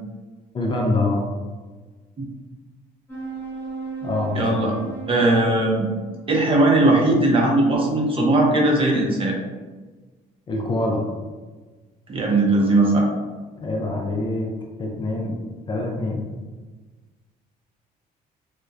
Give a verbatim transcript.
Hadi ben de ama. اه. يلا. آه، ايه الحيوان الوحيد اللي عنده بصمة صباع كده زي الإنسان؟ الكوالا. يا ابن الذين صح. عيب عليك، اتنين تلاتة اتنين.